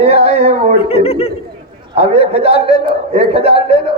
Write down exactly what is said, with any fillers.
आए हैं वोट के लिए। अब एक हजार ले लो, एक हजार ले लो।